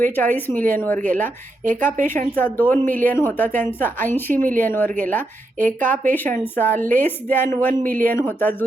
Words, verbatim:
बेचाळीस मिलियनवर गेला. एका पेशंटचा दोन मिलियन होता त्यांचा ऐंशी मिलियनवर गेला. एका पेशंटचा लेस दॅन वन मिलियन होता